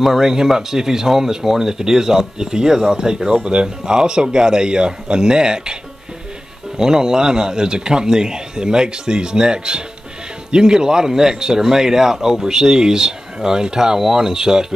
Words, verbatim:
I'm gonna ring him up, see if he's home this morning. If it is, I'll if he is, I'll take it over there. I also got a uh, a neck. I went online. Uh, there's a company that makes these necks. You can get a lot of necks that are made out overseas, uh, in Taiwan and such.